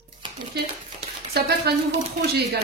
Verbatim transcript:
Okay. Ça peut être un nouveau projet également.